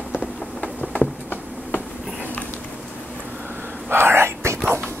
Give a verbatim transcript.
All right, people.